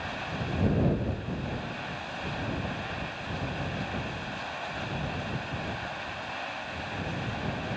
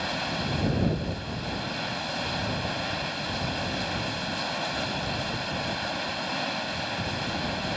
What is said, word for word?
(no speech)